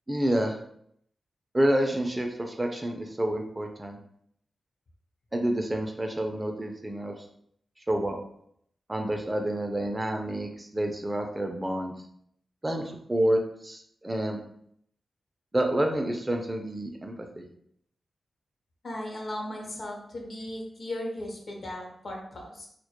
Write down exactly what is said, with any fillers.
Yeah, relationships reflection is so important. I do the same special noticing of show up, understanding the dynamics, leads to healthier bonds, time supports, and that learning is strengthening the empathy. I allow myself to be curious without purpose.